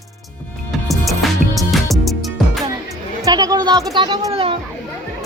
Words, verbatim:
Tata করে দাও, tata করে দাও।